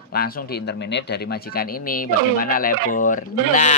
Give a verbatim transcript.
langsung di interminate dari majikan ini bagaimana labor. Nah